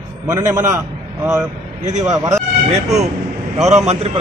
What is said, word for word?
మొన్ననే మన ఇది రేపు గౌరవ మంత్రి